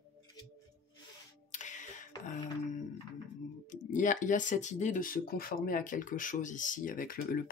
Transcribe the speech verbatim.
Euh, il y a, il y a cette idée de se conformer à quelque chose ici, avec le, le